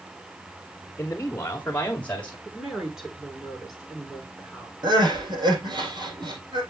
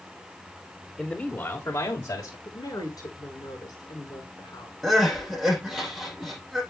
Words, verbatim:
In the meanwhile, for my own satisfaction, Mary took no notice and left the house.